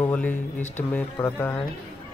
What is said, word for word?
वाली लिस्ट में पड़ता है।